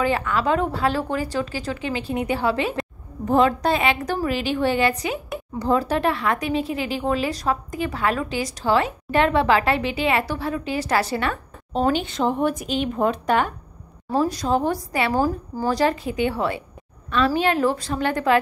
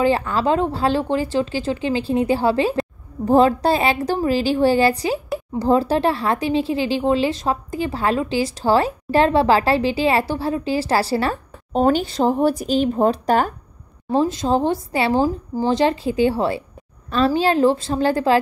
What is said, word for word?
পরে আবারও ভালো করে চটকে চটকে মেখে নিতে হবে। ভর্তা একদম রেডি হয়ে গেছে। ভর্তাটা হাতে মেখে রেডি করলে সব থেকে ভালো টেস্ট হয়। ডার বা বাটায় বেটে এত ভালো টেস্ট আসে না। অনেক সহজ এই ভর্তা, যেমন সহজ তেমন মজার খেতে হয়। আমি আর লোভ সামলাতে পারছি